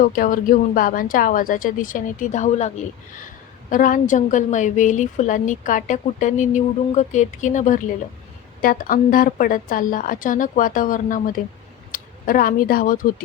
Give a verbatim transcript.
डोक्यावर घेऊन बाबांच्या आवाजाच्या दिशेने ती धावू लागली. रान जंगलमय, वेली फुलांनी काट्या कुट्यांनी निवडुंग केतकीनं भरलेलं. त्यात अंधार पडत चालला. अचानक वातावरणामध्ये रामी धावत होती.